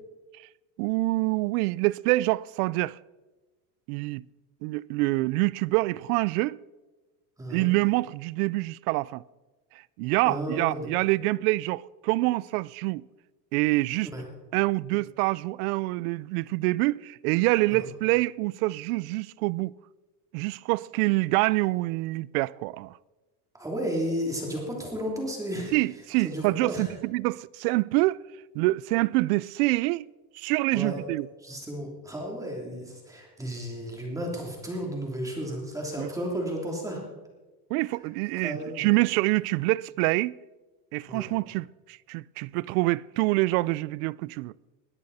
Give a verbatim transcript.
Ou oui, let's play, genre, sans dire, il, le, le, le youtubeur, il prend un jeu et il le montre du début jusqu'à la fin. Il y a, il y a, il y a les gameplays, genre, comment ça se joue, et juste ouais. un ou deux stages ou un ou les, les tout débuts, et il y a les let's play où ça se joue jusqu'au bout, jusqu'à ce qu'il gagne ou il perd, quoi. Ah ouais, et ça dure pas trop longtemps, c'est... Si, si, ça, ça dure, c'est, c'est un peu, le, c'est un peu des séries sur les ouais, jeux vidéo. Justement. Ah ouais, l'humain trouve toujours de nouvelles choses. Ça, c'est la première fois que j'entends ça. Oui, faut, et, et, tu mets sur YouTube Let's Play, et franchement, ouais. tu, tu, tu peux trouver tous les genres de jeux vidéo que tu veux.